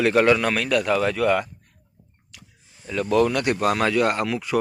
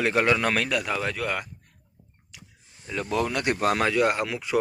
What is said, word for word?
કલરના માંડ્યા થવા જો આ એટલે બહુ નથી પણ આમાં જો અમુક